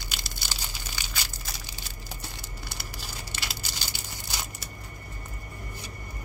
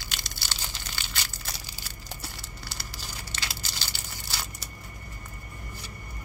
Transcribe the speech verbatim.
(no speech)